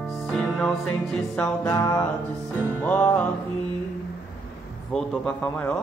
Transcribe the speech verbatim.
Se não sente saudade, cê morre. Voltou pra Fá maior.